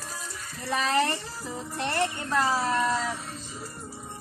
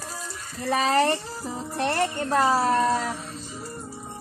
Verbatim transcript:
You like to take a bath?